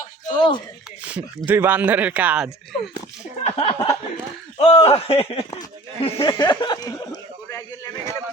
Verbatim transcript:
দুই বান্দরের কাজ। ও